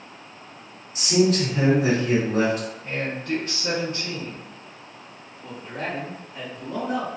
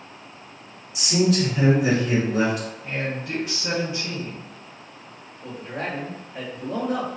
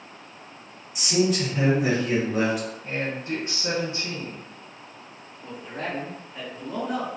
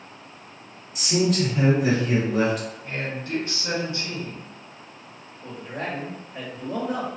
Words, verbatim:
Seemed to him that he had left and Duke seventeen. Well, the dragon had blown up